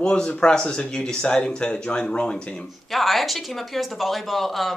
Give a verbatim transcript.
What was the process of you deciding to join the rowing team? Yeah, I actually came up here as the volleyball um,